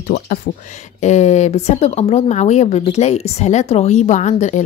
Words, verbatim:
توقفه. آه بتسبب امراض معويه، بتلاقي اسهالات رهيبه عند